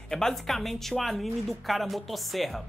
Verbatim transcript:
É basicamente o anime do cara motosserra.